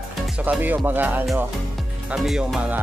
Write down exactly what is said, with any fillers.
So kami yung mga ano, kami yung mga